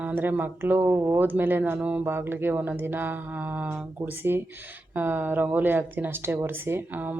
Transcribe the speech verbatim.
ಅಂದರೆ ಮಕ್ಕಳು ಹೋದ್ಮೇಲೆ ನಾನು ಬಾಗಿಲಿಗೆ ಒಂದೊಂದು ದಿನ ಗುಡಿಸಿ ರಂಗೋಲಿ ಹಾಕ್ತೀನಿ ಅಷ್ಟೇ ಒರೆಸಿ.